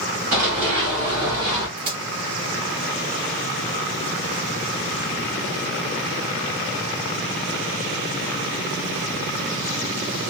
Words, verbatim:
(no speech)